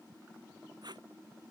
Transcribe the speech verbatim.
(no speech)